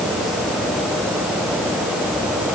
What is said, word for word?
(no speech)